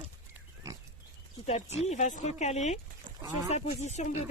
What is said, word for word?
Petit à petit, il va se recaler sur sa position de